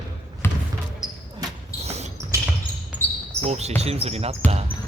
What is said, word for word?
몹시 심술이 났다.